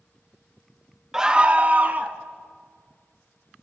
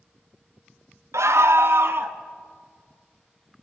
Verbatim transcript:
(no speech)